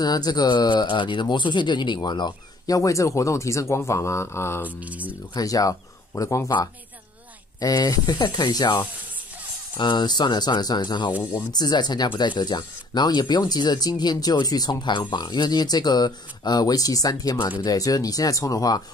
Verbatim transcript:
那这个呃，你的魔术券就已经领完了。要为这个活动提升光法吗？啊、嗯，我看一下哦，我的光法，哎，看一下哦。嗯，算了算了算了算了，我我们志在参加不在得奖，然后也不用急着今天就去冲排行榜，因为因为这个呃为期三天嘛，对不对？所以你现在冲的话，